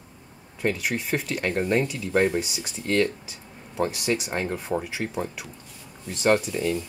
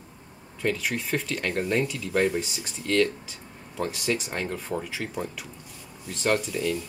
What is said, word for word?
twenty-three fifty angle ninety divided by sixty-eight point six angle forty-three point two resulted in